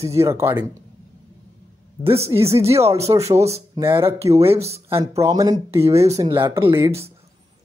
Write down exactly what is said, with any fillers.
E C G recording. This E C G also shows narrow Q waves and prominent T waves in lateral leads